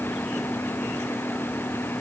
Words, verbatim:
(no speech)